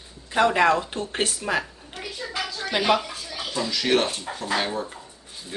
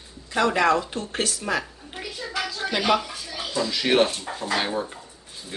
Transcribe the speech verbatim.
Countdown to Christmas. I'm pretty sure that's already From Sheila, from my work.